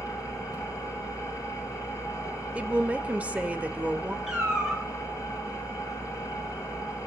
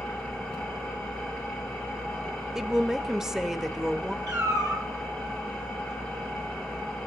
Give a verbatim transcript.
It will make him say that you are one.